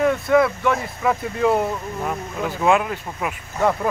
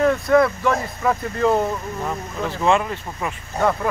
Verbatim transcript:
Sve donji sprat je bio... Da, razgovarali smo prošlo. Da, prošlo.